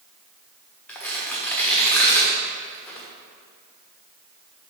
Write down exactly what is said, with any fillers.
(no speech)